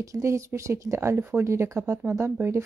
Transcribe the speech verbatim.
şekilde hiçbir şekilde alüfoli ile kapatmadan böyle